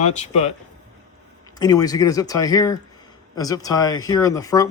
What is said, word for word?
much, but anyways, you get a zip tie here, a zip tie here in the front